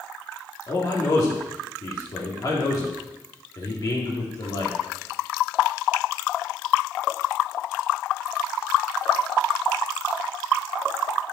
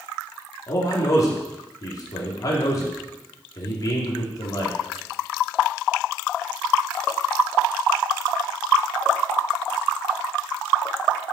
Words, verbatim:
"Oh, I knows it," he explained. "I knows it." And he beamed with delight.